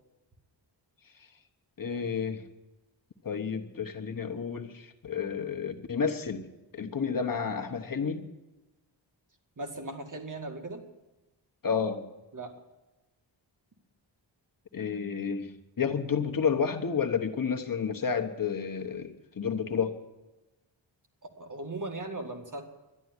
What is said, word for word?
إيه طيب خليني اقول آه، بيمثل الكوميدي ده مع احمد حلمي. مثل مع احمد حلمي يعني قبل كده؟ اه. لا. إيه بياخد دور بطولة لوحده ولا بيكون مثلا مساعد آه، في دور بطولة؟ عموما يعني ولا من ساعه؟